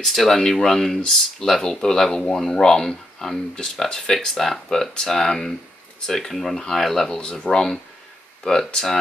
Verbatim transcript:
It still only runs level the level one ROM. I'm just about to fix that, but um, so it can run higher levels of ROM, but